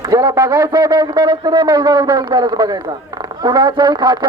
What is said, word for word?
ज्याला बघायचं bank balance नाही, महिन्याला बँक बॅलन्स बघायचा. कुणाच्याही खात्यात